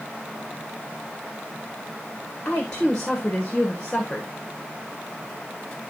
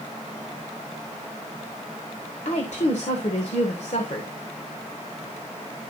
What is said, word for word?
I too suffered as you have suffered.